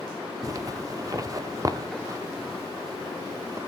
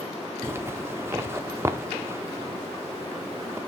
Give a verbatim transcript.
(no speech)